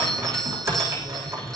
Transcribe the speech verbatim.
(no speech)